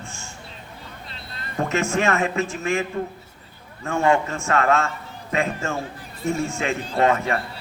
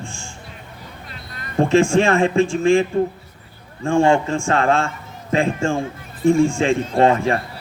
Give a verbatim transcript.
Porque sem arrependimento não alcançará perdão e misericórdia